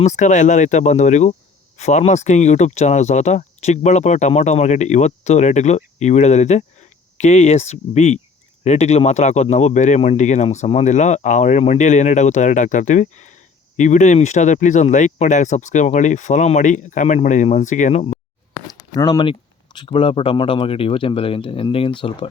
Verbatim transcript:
ನಮಸ್ಕಾರ ಎಲ್ಲ ರೈತ ಬಾಂಧವರಿಗೂ ಫಾರ್ಮರ್ಸ್ ಕಿಂಗ್ ಯೂಟ್ಯೂಬ್ ಚಾನಲ್ ಸ್ವಾಗತ. ಚಿಕ್ಕಬಳ್ಳಾಪುರ ಟೊಮೊಟೊ ಮಾರ್ಕೆಟ್ ಇವತ್ತು ರೇಟ್ಗಳು ಈ ವಿಡಿಯೋದಲ್ಲಿದೆ. ಕೆ ಎಸ್ ಬಿ ರೇಟ್ಗಳು ಮಾತ್ರ ಹಾಕೋದು ನಾವು, ಬೇರೆ ಮಂಡಿಗೆ ನಮಗೆ ಸಂಬಂಧ ಇಲ್ಲ. ಆ ಮಂಡಿಯಲ್ಲಿ ಏನು ರೇಟ್ ಆಗುತ್ತೋ ರೇಟ್ ಹಾಕ್ತಾ ಇರ್ತೀವಿ. ಈ ವಿಡಿಯೋ ನಿಮ್ಗೆ ಇಷ್ಟ ಆದರೆ ಪ್ಲೀಸ್ ಒಂದು ಲೈಕ್ ಮಾಡಿ, ಹಾಗೆ ಸಬ್ಸ್ಕ್ರೈಬ್ ಮಾಡಿ, ಫಾಲೋ ಮಾಡಿ, ಕಾಮೆಂಟ್ ಮಾಡಿ ನಿಮ್ಮ ಮನಸ್ಸಿಗೆ ಏನು ನೋಡೋ ಮನೆ. ಚಿಕ್ಕಬಳ್ಳಾಪುರ ಟೊಮೊಟೊ ಮಾರ್ಕೆಟ್ ಇವತ್ತಿನ ಬೆಲೆಗಿಂತ ಎಂದಿಗಿಂತ ಸ್ವಲ್ಪ